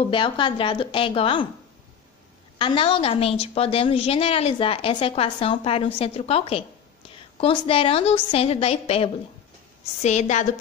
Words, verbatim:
b ao quadrado é igual a um. Analogamente, podemos generalizar essa equação para um centro qualquer, considerando o centro da hipérbole, C dado